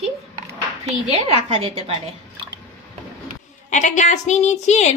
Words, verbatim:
ফ্রিজে রাখা যেতে পারে। একটা গ্লাস নিয়ে নিচ্ছি, এর